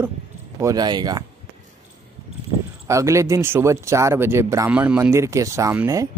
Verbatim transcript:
हो जाएगा। अगले दिन सुबह चार बजे ब्राह्मण मंदिर के सामने